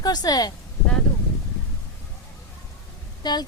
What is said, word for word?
করছে দাদু। তেল